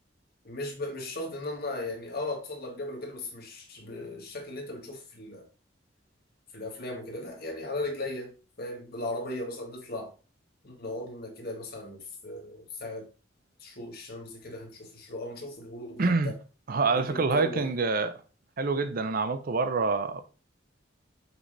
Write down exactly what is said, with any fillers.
مش ب... مش شرط ان انا يعني اه اتسلق جبل وكده، بس مش بالشكل اللي انت بتشوفه في ال... في الافلام وكده، لا يعني على رجليا فاهم، بالعربيه مثلا نطلع نقعد لنا كده مثلا في ساعه شروق الشمس كده، نشوف الشروق او نشوف الغروب حتى. ها، على فكرة ممكن الهايكنج نكلم. آه، حلو جدا، انا عملته بره.